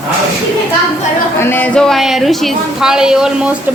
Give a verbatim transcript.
અને જો અહીંયા ઋષિ થાળી ઓલમોસ્ટ